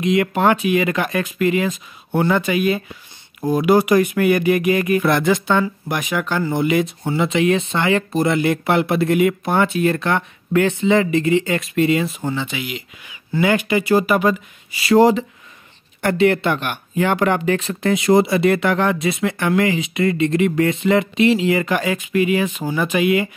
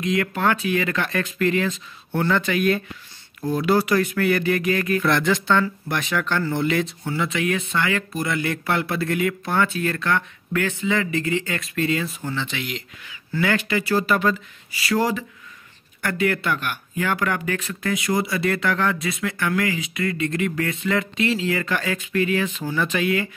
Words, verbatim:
ये पाँच ईयर का एक्सपीरियंस होना चाहिए। और दोस्तों इसमें यह दिया गया है कि राजस्थान भाषा का नॉलेज होना चाहिए। सहायक पूरा लेखपाल पद के लिए पाँच ईयर का बैचलर डिग्री एक्सपीरियंस होना चाहिए। नेक्स्ट है चौथा पद शोध अध्येता का। यहाँ पर आप देख सकते हैं शोध अध्येता का, जिसमें M A history degree bachelor तीन ईयर का एक्सपीरियंस होना चाहिए।